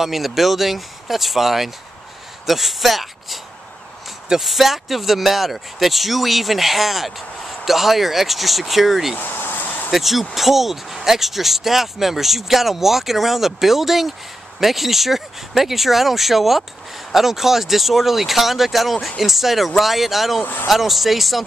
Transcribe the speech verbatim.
I mean, the building, that's fine. The fact, the fact of the matter that you even had to hire extra security, that you pulled extra staff members, you've got them walking around the building, making sure, making sure I don't show up, I don't cause disorderly conduct, I don't incite a riot, I don't, I don't say something